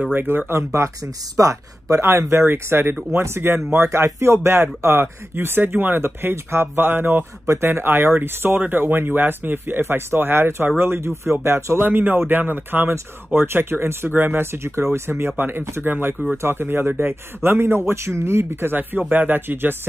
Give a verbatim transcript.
the regular unboxing spot, but I'm very excited. Once again, Mark, I feel bad. Uh, you said you wanted the Page Pop vinyl, but then I already sold it when you asked me if, if I still had it, so I really do feel bad. So let me know down in the comments, or check your Instagram message. You could always hit me up on Instagram like we were talking the other day. Let me know what you need, because I feel bad that you just